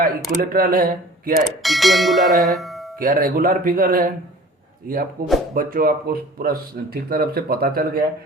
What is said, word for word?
Equilateral है, क्या इक्विएंगुलर है, क्या रेगुलर फिगर है। ये आपको बच्चों आपको पूरा ठीक तरफ से पता चल गया है।